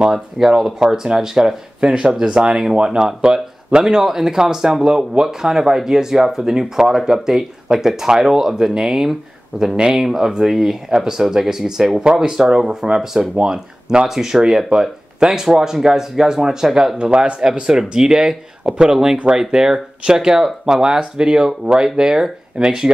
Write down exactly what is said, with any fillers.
month. I got all the parts and I just got to finish up designing and whatnot. But let me know in the comments down below what kind of ideas you have for the new product update, like the title of the name, or the name of the episodes, I guess you could say. We'll probably start over from episode one. Not too sure yet, but thanks for watching, guys. If you guys want to check out the last episode of D-Day, I'll put a link right there. Check out my last video right there, and make sure you guys